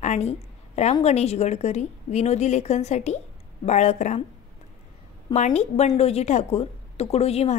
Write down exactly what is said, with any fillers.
आणि राम गणेश गडकरी विनोदी लेखनसाठी बाळकराम, माणिक बंडोजी ठाकूर तुकडोजी महाराज